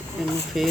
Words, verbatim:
ਇਹਨੂੰ ਫੇਰ